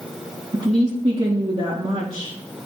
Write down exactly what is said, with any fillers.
At least we can do that much.